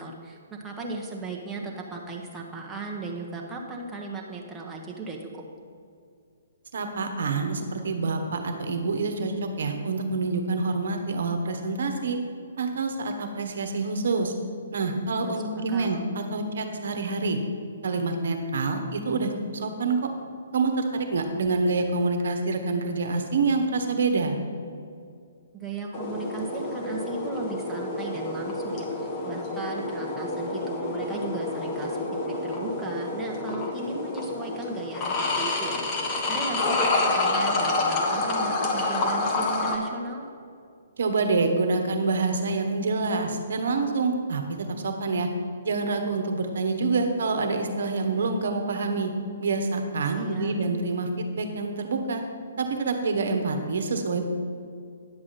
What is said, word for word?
kantor. Nah, kapan ya sebaiknya tetap pakai sapaan dan juga kapan kalimat netral aja itu udah cukup? Sapaan seperti bapak atau ibu itu cocok ya untuk menunjukkan hormat di awal presentasi atau saat apresiasi khusus. Nah, kalau untuk Masuk akal. email atau chat sehari-hari, kalimat netral itu udah cukup sopan kok. Kamu tertarik nggak dengan gaya komunikasi rekan kerja asing yang terasa beda? Gaya komunikasi rekan asing itu lebih santai dan langsung ya. Bahkan ke atasan gitu, mereka juga sering kasih feedback terbuka. Nah, kalau ingin menyesuaikan gaya seperti itu ya, ada nggak sih tips supaya bahasa atasan dapat dijaga meski internasional? Coba deh gunakan bahasa yang jelas dan langsung, tapi tetap sopan ya. Jangan ragu untuk bertanya juga kalau ada istilah yang belum kamu pahami. Biasakan beri Siap. dan terima feedback yang terbuka, tapi tetap jaga empati sesuai